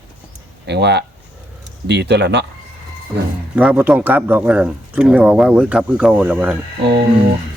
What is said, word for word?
แปลว่าดีตัวละเนาะว่าบ่ต้องกลับดอกว่าซั่นซุ่มไม่ออกว่าโอ้ยกลับคือเก่าแล้วว่าซั่นโอ้